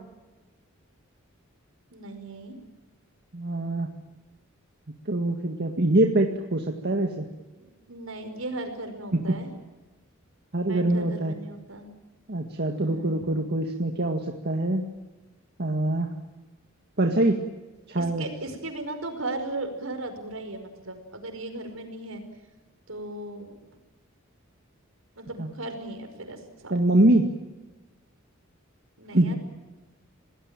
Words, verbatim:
नहीं। हाँ, तो फिर क्या, ये पेट हो सकता है वैसे? नहीं, ये हर घर में होता है। हर घर पेट में हर घर होता में है। नहीं होता। अच्छा तो रुको रुको रुको, इसमें क्या हो सकता है? आ, परछाई, छा इसके इसके बिना तो घर घर अधूरा ही है, मतलब अगर ये घर में नहीं है तो मतलब घर नहीं है फिर ऐसा। मम्मी। नहीं यार।